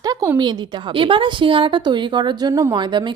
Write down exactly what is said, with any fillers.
কমিয়ে দিতে হবে। এবারে সিঙ্গারাটা তৈরি করার জন্য ময়দা